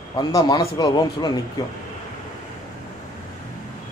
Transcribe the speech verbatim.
வந்தால் மனசுக்குள்ள ஓம் சொல்ல நிற்கும்.